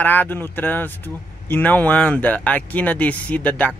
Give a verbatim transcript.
parado no trânsito e não anda aqui na descida da